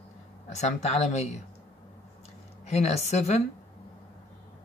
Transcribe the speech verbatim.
قسمت على مية. هنا السفن